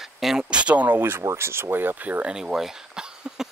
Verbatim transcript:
And stone always works its way up here anyway.